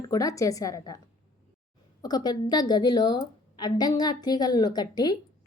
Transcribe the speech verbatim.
కూడా చేశారట. ఒక పెద్ద గదిలో అడ్డంగా తీగలను కట్టి